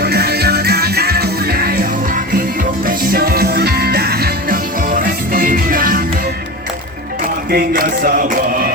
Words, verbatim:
Aking asawa.